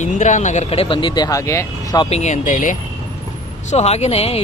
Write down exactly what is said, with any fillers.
ಇಂದಿರಾ ನಗರ್ ಕಡೆ ಬಂದಿದ್ದೆ ಹಾಗೆ ಶಾಪಿಂಗ್ಗೆ ಅಂತೇಳಿ. ಸೊ ಹಾಗೆಯೇ